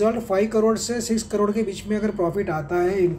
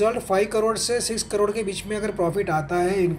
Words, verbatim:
result five crore से six crore के बीच में अगर प्रॉफिट आता है